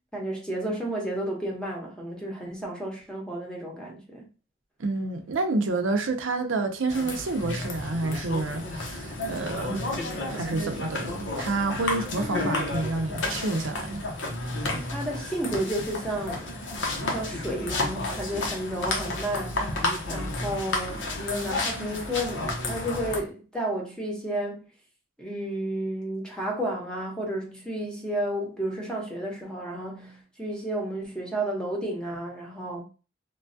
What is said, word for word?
感觉节奏生活节奏都变慢了，很就是很享受生活的那种感觉。嗯，那你觉得是他的天生的性格使然，还是呃还是怎么的？他会用什么方法可以让你适应下来？他的性格就是像像水一样，感觉很柔很慢，然后嗯哪怕停车，他就会带我去一些嗯茶馆啊，或者去一些比如说上学的时候，然后去一些我们学校的楼顶啊，然后